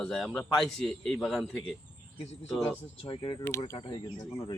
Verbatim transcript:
যায় আমরা পাইছি এই বাগান থেকে। কিছু কিছু গাছ ছয় ক্যারেটের উপরে কাটা হয়ে গেছে এখনো।